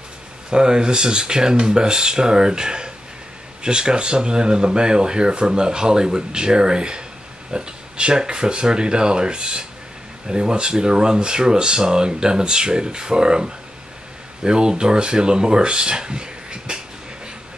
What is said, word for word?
Hi, this is Ken Bastard. Just got something in the mail here from that Hollywood Jerry. A check for thirty dollars. And he wants me to run through a song demonstrated for him. The old Dorothy Lamour standard.